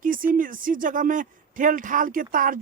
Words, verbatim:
किसी किसी जगह में ठेल ठाल के तार